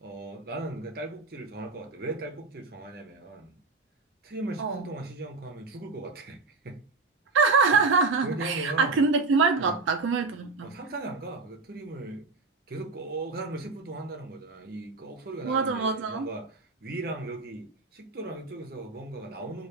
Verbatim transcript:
어, 나는 그 딸꾹질을 정할 것 같아. 왜 딸꾹질을 정하냐면, 트림을 십 분 어. 동안 쉬지 않고 하면 죽을 것 같아. 아, 왜냐하면, 근데 그 말도 어, 맞다. 그 말도 어, 맞다. 상상이 안 가. 그 트림을 계속 꼭 하는 걸 십 분 동안 한다는 거잖아. 이 꼭 소리가 맞아, 나는데, 맞아. 뭔가 위랑 여기, 식도랑 이쪽에서 뭔가가 나오는